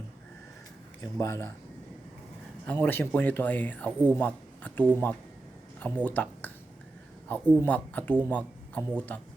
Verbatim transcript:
yung bala. Ang orasyon po nito ay aumak, atumak, amutak. Aumak, atumak, amutak.